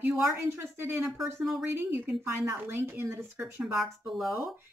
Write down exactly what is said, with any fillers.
If you are interested in a personal reading, you can find that link in the description box below.